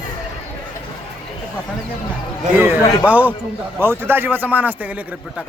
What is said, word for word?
भाऊ भाऊ ते दाजीबाचा मान असते का लेकर पीठ टाका